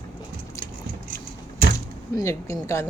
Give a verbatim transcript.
อยากกินกัน